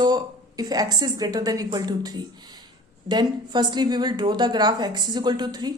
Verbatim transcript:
So if x is greater than equal to three, then firstly we will draw the graph x is equal to three.